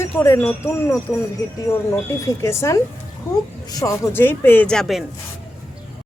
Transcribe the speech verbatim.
করে নতুন নতুন ভিডিওর নোটিফিকেশান খুব সহজেই পেয়ে যাবেন।